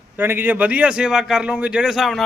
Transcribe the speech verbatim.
ਯਾਨੀ ਕਿ ਜੇ ਵਧੀਆ ਸੇਵਾ ਕਰ ਲਓਗੇ ਜਿਹੜੇ ਹਿਸਾਬ ਨਾਲ